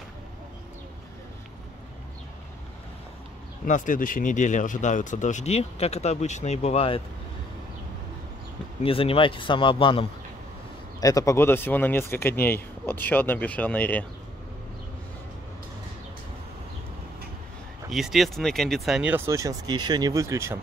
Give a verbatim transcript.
На следующей неделе ожидаются дожди, как это обычно и бывает. Не занимайтесь самообманом. Эта погода всего на несколько дней. Вот еще одна бешеная. Естественный кондиционер сочинский еще не выключен.